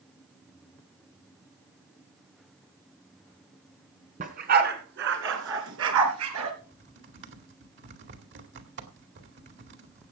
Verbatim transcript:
(no speech)